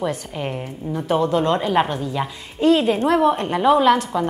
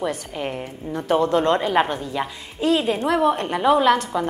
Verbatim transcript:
pues eh, noto dolor en la rodilla. Y de nuevo en la Lowlands, cuando